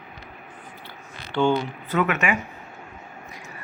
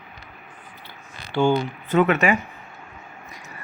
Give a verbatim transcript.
तो शुरू करते हैं।